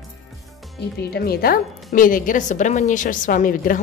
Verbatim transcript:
ఈ పీట మీద మీ దగ్గర సుబ్రహ్మణ్యేశ్వర స్వామి విగ్రహం